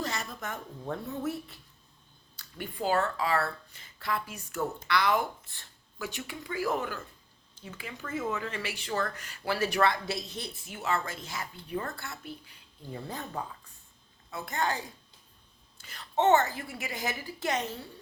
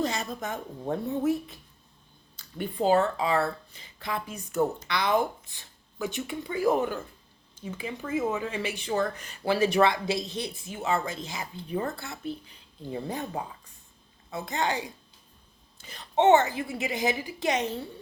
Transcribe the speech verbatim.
We have about one more week before our copies go out, but you can pre-order. You can pre-order and make sure when the drop date hits, you already have your copy in your mailbox. Okay? Or you can get ahead of the game